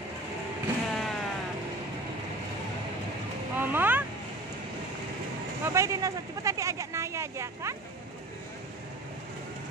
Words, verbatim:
Mama, bapak dinosaurus, cepat tadi ajak Naya aja kan?